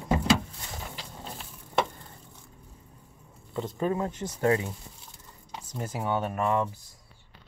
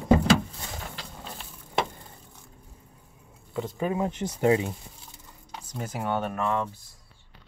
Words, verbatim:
But it's pretty much just dirty. It's missing all the knobs